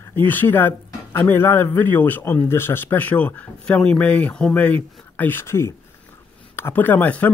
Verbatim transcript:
And you see that I made a lot of videos on this uh, special family made homemade iced tea. I put that on my thermos.